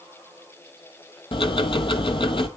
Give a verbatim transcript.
(no speech)